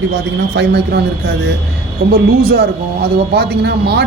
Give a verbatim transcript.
இப்படி பார்த்தீங்கன்னா five micron இருக்காது, ரொம்ப லூஸாக இருக்கும். அது பார்த்தீங்கன்னா மாடி